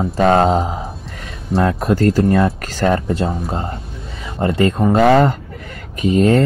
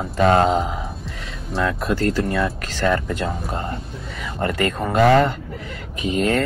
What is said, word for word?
मैं खुद ही दुनिया की सैर पे जाऊंगा और देखूंगा कि ये